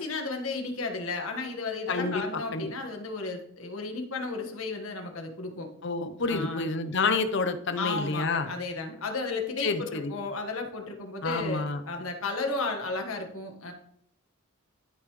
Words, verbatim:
அது வந்து இனிக்காது இல்ல. ஆனா இது வந்து இதெல்லாம் கண்டிப்பா, கலந்தோம் அப்டின்னா, கண்டிப்பா. அது வந்து ஒரு ஒரு இனிப்பான ஒரு சுவை வந்து நமக்கு அது குடுக்கும். ஓ! ஆ. புரியுது, புரியுது. தானியத்தோட தன்மை இல்லையா? ஆமாங்க. அதேதாங்க. அதுவும் அதில திணை சரி, சரி. போட்டிருப்போம். அதெல்லாம் போட்டிருக்கும்போது, ஆமா. அந்த கலரும் அ அழகா இருக்கும். அ